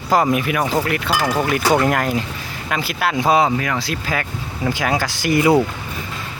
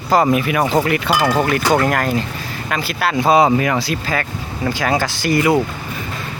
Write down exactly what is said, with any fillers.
พ่อมีพี่น้องหกลิตรข้าวของหกลิตรโคกใหญ่ๆนี่น้ำคิดตั้นพ่อพี่น้องสิบแพ็คน้ำแข็งกับสี่ลูก